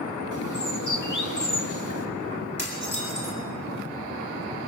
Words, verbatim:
(no speech)